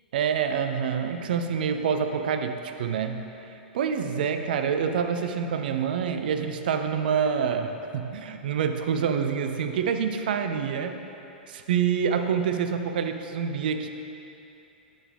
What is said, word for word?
É, aham, que são assim meio pós-apocalíptico, né? Pois é, cara, eu tava assistindo com a minha mãe e a gente tava numa numa discussãozinha assim, o que que a gente faria se acontecesse um apocalipse zumbi aqui?